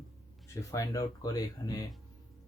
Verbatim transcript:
সে find out করে এখানে